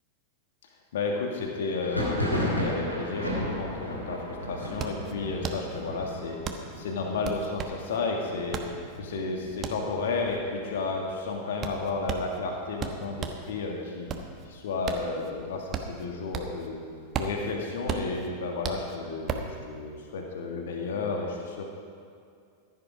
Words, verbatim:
Bah, écoute, c'était, heu, c'était super et puis je comprends ton ta frustration et puis, heu, sache que voilà, c'est c'est normal de ressentir ça et que c'est que c'est c'est temporaire et puis tu as tu sembles quand même avoir la la clarté maintenant d'esprit, heu, qui qui soit, heu, grâce à ces deux jours de de réflexion et puis, bah, voilà, je je te souhaite le meilleur et je suis sûr